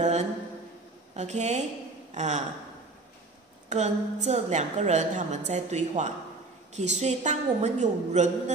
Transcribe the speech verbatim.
人 ，OK 啊，跟这两个人他们在对话。OK， 所以当我们有人的